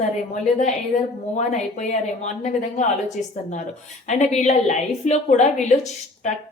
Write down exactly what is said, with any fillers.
రేమో లేదా ఏదో move on అయిపోయారేమో అన్న విధంగా ఆలోచిస్తున్నారు. అండ్ వీళ్ళ లైఫ్లో కూడా వీళ్ళు స్ట్రక్